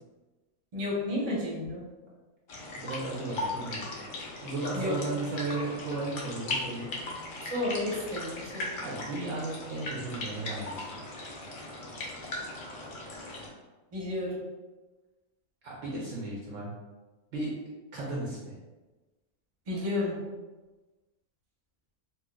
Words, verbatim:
Yok, niye acıydı? Biraz acı var. Çok acı. Bunun Yok. aslında şöyle kolay koyayım. Doğru söylüyorsun. Bu yağda uzun yani. Biliyorum. Ya bilirsin büyük ihtimal. Bir kadın ismi. Biliyorum.